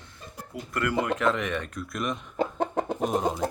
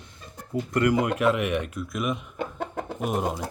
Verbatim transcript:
Bu primo care e, chiucchiular. Ora